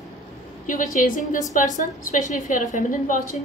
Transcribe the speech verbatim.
You were chasing this person, especially if you are a feminine watching.